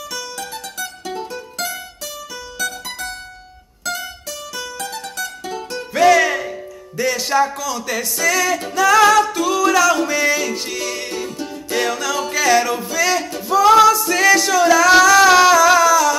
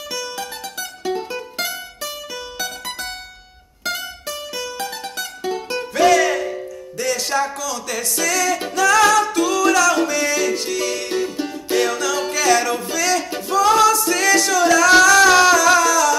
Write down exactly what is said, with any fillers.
Deixa acontecer naturalmente. Eu não quero ver você chorar.